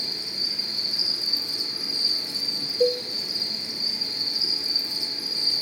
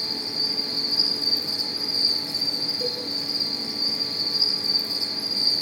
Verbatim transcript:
(no speech)